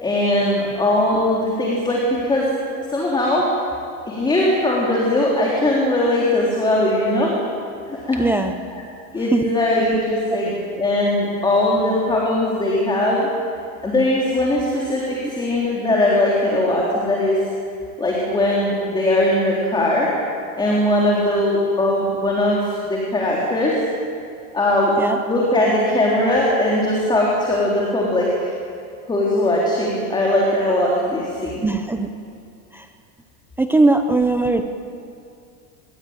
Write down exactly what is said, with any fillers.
and all the things, like, because somehow here from Brazil I can relate as well, you know? Yeah. It's very interesting, and all the problems they have. There is one specific scene that I like it a lot, that is like when they are in the car, and one of the of one of the characters uh, Yeah. look at the camera and just talk to the public who is watching. I like it a lot, this scene. I cannot remember